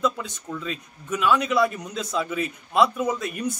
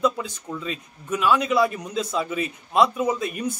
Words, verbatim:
ಸಿದ್ಧಪಡಿಸಿಕೊಳ್ಳ್ರಿ, ಜ್ಞಾನಿಗಳಾಗಿ ಮುಂದೆ ಸಾಗ್ರಿ. ಮಾತ್ರವಲ್ಲದೆ ಹಿಂಸೆ